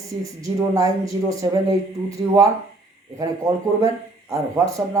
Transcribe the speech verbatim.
Six zero nine zero seven eight two three one এখানে call করবেন। আর WhatsApp